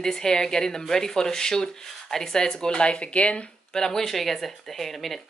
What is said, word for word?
this hair, getting them ready for the shoot, I decided to go live again. But I'm going to show you guys the, the hair in a minute.